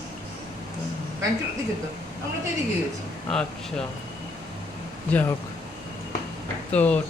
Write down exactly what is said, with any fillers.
ব্যাংকের দিকে তো আমরা তো এদিকে গেছি। আচ্ছা, যাই হোক, তো